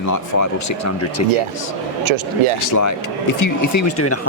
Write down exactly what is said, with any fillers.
like five or six hundred tickets. Yes, just yes. It's like if you if he was doing a